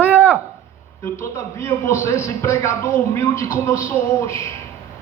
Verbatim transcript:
Eu, todavia, vou ser esse pregador humilde como eu sou hoje.